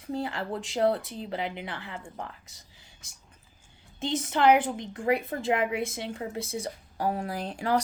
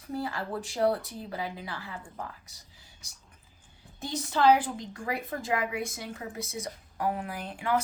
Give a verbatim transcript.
me, I would show it to you, but I do not have the box. These tires will be great for drag racing purposes only, and also